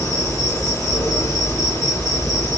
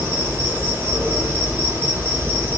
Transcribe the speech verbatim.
(no speech)